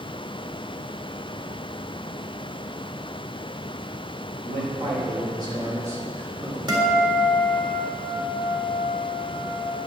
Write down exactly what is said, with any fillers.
Went quietly with this chorus.